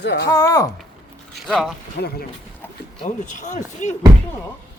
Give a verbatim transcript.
타. 자, 가자 가자. 야 근데 차 안에 쓰레기가 왜 이렇게 많아?